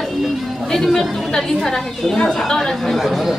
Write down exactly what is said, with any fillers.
Dili mo ito dali sa rahe. Sa toras mo.